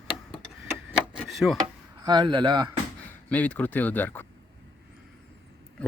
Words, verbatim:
Все, а-ля-ля, ми відкрутили дверку.